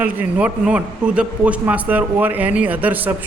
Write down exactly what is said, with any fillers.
not not to the post master or any other sub